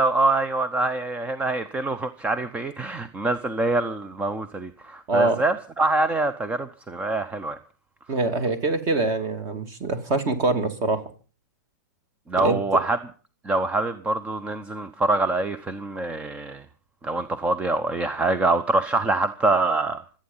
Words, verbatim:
اه ايوه ده هي هنا هيقتلوا مش عارف ايه الناس اللي هي المهووسه دي. بس اه هي بصراحه يعني تجارب سينمائيه حلوه يعني. هي هي كده كده يعني، مش مفيهاش مقارنة الصراحة. انت لو حابب لو حابب برضو ننزل نتفرج على اي فيلم، آه، لو انت فاضي او اي حاجه، او ترشح لي حتى